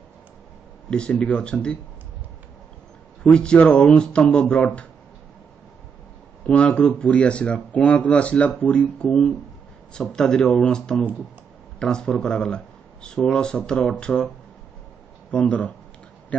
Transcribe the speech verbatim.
recently भी अछंती which year Arun स्तंभ brought Konark रु पुरी आसिला कोणार्क रु आसिला पुरी को शताब्दी रे अरुण स्तंभ को ट्रांसफर करा गला सोलह सत्रह अठारह पंद्रह